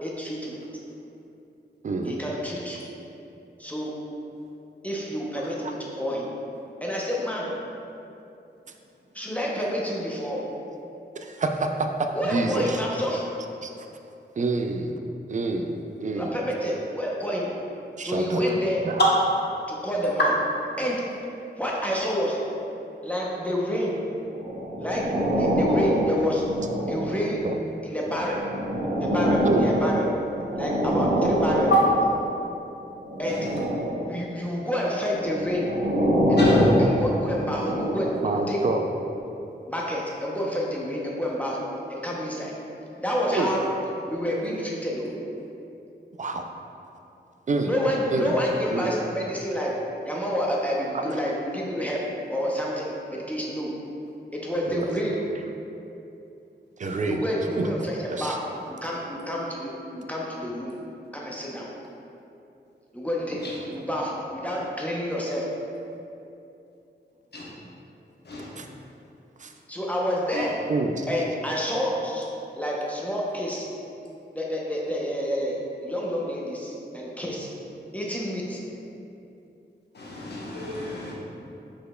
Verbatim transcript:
ethically. Mm. He can kill you. So if you permit him to call him, and I said, man, should I permit you before? Where going? I'm talking. Mm. Mm. Mm. I'm permitted. Where going? So he went there to call the man. And what I saw was like the rain, like in the rain, there was a rain in the barrel, the barrel, in the barrel, like about three barrels. And you, you go and fight the rain, and you go and bath, you go and take bucket, and go and fight the rain, and go and bath, and come inside. That was how we were being treated. Wow. Mm. No one, mm. no one gave us medicine like Yamawa, uh, uh, like give you help or something, medication. No, it was the rain. The rain. You went to go and fetch the bath. You come, you come to, you come to the room, come and sit down. You go and take you bath without cleaning yourself. So I was there mm. and I saw like small kids, the the the, the, the young young ladies. Kiss, eating meat.